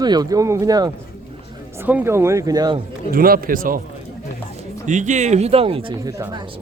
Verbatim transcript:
여기 오면 그냥 성경을 그냥 눈앞에서 이게 회당이지, 회당.